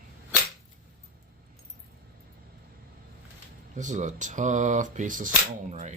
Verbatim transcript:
This is a tough piece of stone right